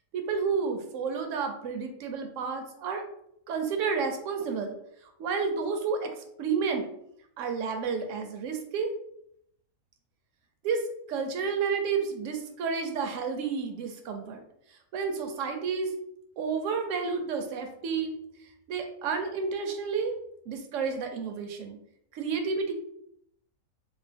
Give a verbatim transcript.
People who follow the predictable paths are considered responsible, while those who experiment are labeled as risky. These cultural narratives discourage the healthy discomfort. When societies overvalue the safety, they unintentionally discourage the innovation, creativity,